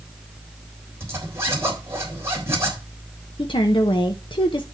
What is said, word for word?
He turned away, too disappointed.